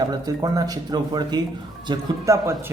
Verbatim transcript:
આપણે ત્રિકોણના ક્ષેત્ર ઉપરથી જે ખૂટતા પદ છે